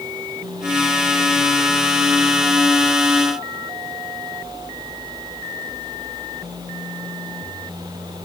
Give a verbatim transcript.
(no speech)